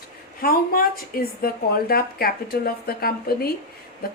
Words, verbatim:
How much is the called up capital of the company? The